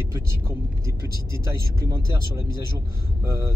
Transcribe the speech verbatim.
des petits, des petits détails supplémentaires sur la mise à jour euh,